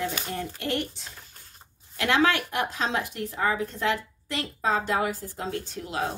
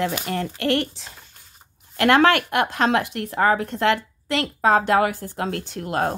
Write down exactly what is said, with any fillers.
seven, and eight. And I might up how much these are because I think five dollars is going to be too low.